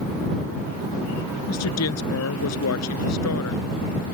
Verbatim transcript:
Mister Dinsmore was watching his daughter.